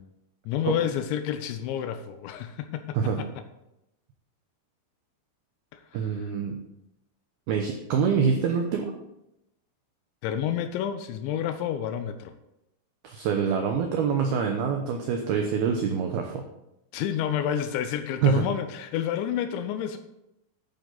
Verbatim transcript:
No me vayas a decir que el chismógrafo. Mm, me dij- ¿Cómo me dijiste el último? ¿Termómetro, sismógrafo o barómetro? Pues el arómetro no me sabe nada, entonces estoy a decir el sismógrafo. Sí, no me vayas a decir que el termómetro. El barómetro no me